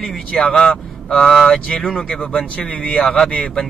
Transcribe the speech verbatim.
وي چې هغه جیلونو کې به بند شوي وي، هغه به بند